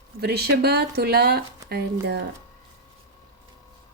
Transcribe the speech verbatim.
Vrishaba, Tula and uh,